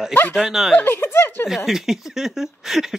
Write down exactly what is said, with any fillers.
If you don't know... What are you touching?